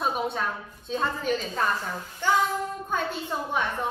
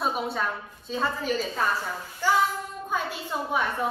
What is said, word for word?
特工箱，其实它真的有点大箱。刚刚快递送过来的时候。